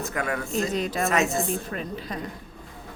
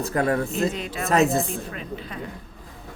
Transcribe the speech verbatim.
Colour আছে, size আছে different. হ্যাঁ